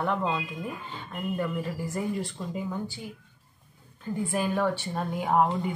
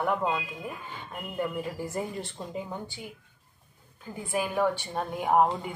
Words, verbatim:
చాలా బాగుంటుంది. అండ్ మీరు డిజైన్ చూసుకుంటే మంచి డిజైన్లో వచ్చిందండి. ఆవు